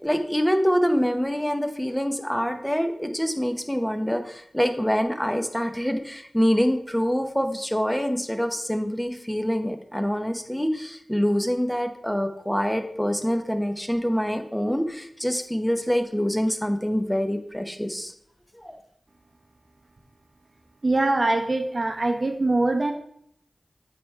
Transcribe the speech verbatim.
Like even though the memory and the feelings are there, it just makes me wonder, like when I started needing proof of joy instead of simply feeling it. And honestly, losing that uh, quiet personal connection to my own just feels like losing something very precious. Yeah, I get uh, I get more than